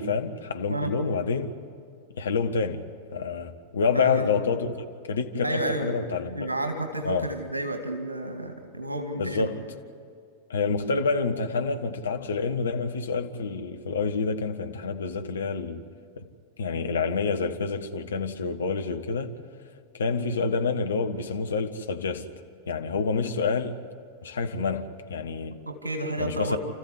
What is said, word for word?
فاهم، حلهم كلهم وبعدين يحلهم تاني، ف... ويقعد بقى يعرف غلطاته وكده. كدي كانت ايوه اكتر حاجه ايوه، بتعلمها. بيبقى عارف حتى الكاتب اه ايوه ال- الهوم ومش ايه. بالظبط. هي المختلف بقى ان الامتحانات ما بتتعادش، لانه دايما في سؤال في ال في الاي جي ده، كان في الامتحانات بالذات اللي هي ال- يعني العلميه زي الفيزيكس والكيمستري والبيولوجي وكده. كان في سؤال دايما اللي هو بيسموه سؤال سجست، يعني هو مش سؤال، مش حاجه في المنهج يعني. اوكي ده يعني حلو مش ده مثلا اه.